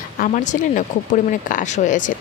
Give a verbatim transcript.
আমার ছেলে না খুব পরিমাণে কাশ হয়েছে,